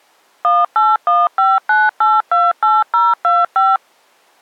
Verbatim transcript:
(no speech)